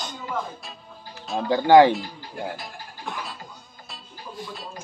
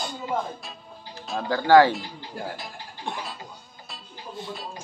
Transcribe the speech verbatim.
Number nine. Yan.